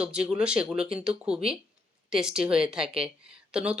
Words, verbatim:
সবজিগুলো সেগুলো কিন্তু খুবই টেস্টি হয়ে থাকে। তো নতুন